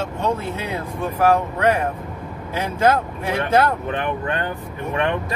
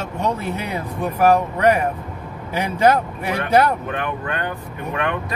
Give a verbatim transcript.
holy hands without wrath and doubt and without, doubt. Without wrath and without doubt.